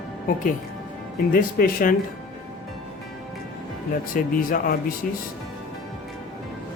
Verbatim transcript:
Okay, in this patient, let's say these are R B Cs.